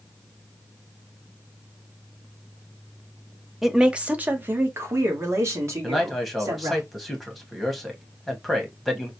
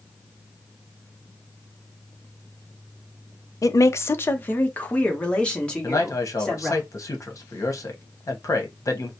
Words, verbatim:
It makes such a very queer relation to you. Tonight I shall recite the sutras for your sake, and pray that you